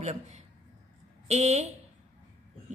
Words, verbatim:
problem. A